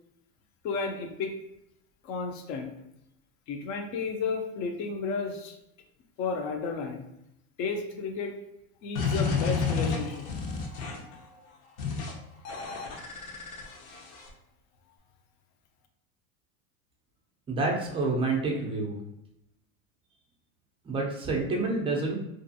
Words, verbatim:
to an epic constant. T twenty is a fleeting brush for adrenaline. Test cricket is the best relationship. That's a romantic view. But sentiment doesn't